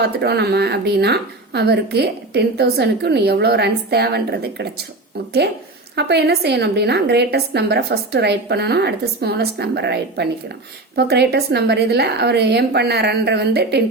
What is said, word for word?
பார்த்துட்டோம் நம்ம அப்படின்னா அவருக்கு டென் தௌசண்ட்க்கு நீ எவ்வளோ ரன்ஸ் தேவைன்றது கிடைச்சிடும். ஓகே, அப்போ என்ன செய்யணும் அப்படின்னா கிரேட்டஸ்ட் நம்பரை ஃபர்ஸ்ட் ரைட் பண்ணணும், அடுத்து ஸ்மாலஸ்ட் நம்பரை ரைட் பண்ணிக்கணும். இப்போ கிரேட்டஸ்ட் நம்பர் இதில் அவர் ஏம் பண்ண ரன் வந்து டென்